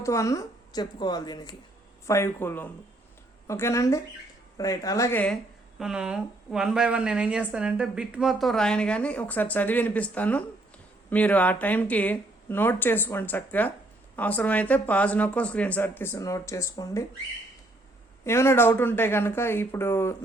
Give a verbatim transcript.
One చెప్పుకోవాలి దీనికి five కూలోంబ్. ఓకేనండి, రైట్. అలాగే మనం వన్ బై వన్ నేను ఏం చేస్తానంటే బిట్ మొత్తం రాయను కానీ ఒకసారి చదివి వినిపిస్తాను, మీరు ఆ టైంకి నోట్ చేసుకోండి చక్కగా. అవసరమైతే పాజ్ నొక్కో స్క్రీన్ షాట్ తీసి నోట్ చేసుకోండి. ఏమైనా డౌట్ ఉంటే కనుక ఇప్పుడు